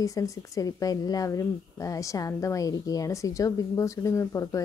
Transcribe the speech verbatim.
Season six ഇപ്പോൾ എല്ലാവരും ശാന്തമായിരിക്കുകയാണ്. Sijo big boss വീട്ടിൽ നിന്ന് പുറത്തു